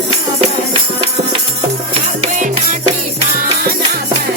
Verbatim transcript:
(no speech)